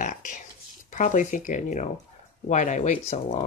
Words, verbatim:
back. Probably thinking, you know, why'd I wait so long?